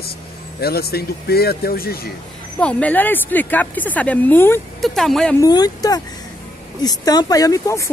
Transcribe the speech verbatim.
Elas têm do P até o G G. Bom, melhor é explicar, porque você sabe, é muito tamanho, é muita estampa e eu me confundo.